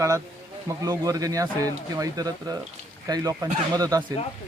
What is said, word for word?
काळात मग लोकवर्गणी असेल किंवा इतरत्र काही लोकांची मदत असेल